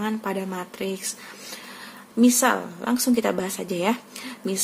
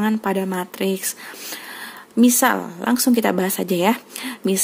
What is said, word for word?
pada matriks. Misal, langsung kita bahas aja ya. Misal